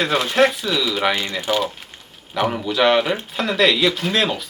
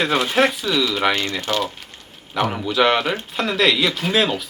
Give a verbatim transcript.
그래서 테렉스 라인에서 나오는 음. 모자를 샀는데 이게 국내에는 없어.